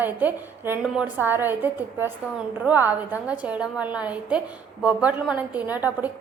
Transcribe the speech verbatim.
అయితే రెండు మూడు సార్లు అయితే తిప్పేస్తూ ఉంటారు. ఆ విధంగా చేయడం వల్ల అయితే బొబ్బట్లు మనం తినేటప్పుడు